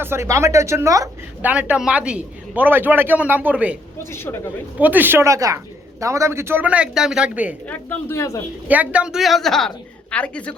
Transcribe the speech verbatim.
Sorry বামেরটা হচ্ছে নর, ডানেরটা মাদি। বড় ভাই জোড়াটা কেমন দাম পড়বে? পঁচিশশো টাকা ভাই। পঁচিশশো টাকা দাম দামি কি চলবে না একদমই থাকবে? একদম দুই হাজার। একদম দুই হাজার। আর কিছু